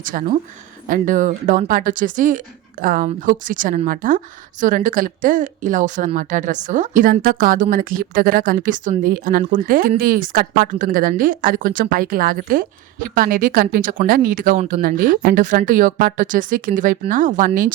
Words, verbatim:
ఇచ్చాను. And down part వచ్చేసి hooks ఇచ్చాను అనమాట. సో రెండు కలిపితే ఇలా వస్తుంది అనమాట డ్రెస్. ఇదంతా కాదు మనకి హిప్ దగ్గర కనిపిస్తుంది అని అనుకుంటే కింది స్కర్ట్ పార్ట్ ఉంటుంది కదండి, అది కొంచెం పైకి లాగితే హిప్ అనేది కనిపించకుండా నీట్ గా ఉంటుందండి. అండ్ ఫ్రంట్ యోక్ పార్ట్ వచ్చేసి కింది వైపున వన్ ఇంచ్